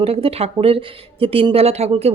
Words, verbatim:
ওটা কিন্তু ঠাকুরের যে তিনবেলা ঠাকুরকে